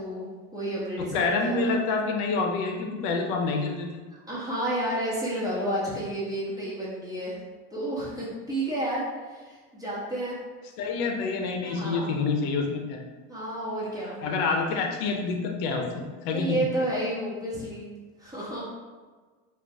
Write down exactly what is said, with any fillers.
कोई तो अपडेट्स नहीं कैरम किया। भी लगता है आपकी नई हॉबी है, क्योंकि पहले तो आप नहीं खेलते थे। हाँ यार, ऐसे ही लगा लो, आजकल ये भी एक नई बन गई है तो ठीक है यार, जाते हैं। सही है सही है, नई नई चीजें हाँ सीखनी चाहिए, उसमें क्या है। हाँ, और क्या। अगर आदतें अच्छी हैं तो दिक्कत क्या है उसमें, है कि नहीं। ये तो है ही ऑब्वियसली। हाँ।